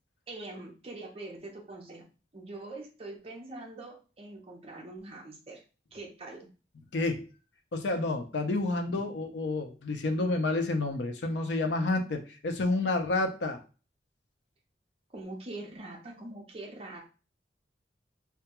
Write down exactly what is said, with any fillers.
Em, quería pedirte tu consejo. Yo estoy pensando en comprarme un hámster. ¿Qué tal? ¿Qué? O sea, no, estás dibujando o, o diciéndome mal ese nombre. Eso no se llama hámster, eso es una rata. ¿Cómo que rata? ¿Cómo que rata?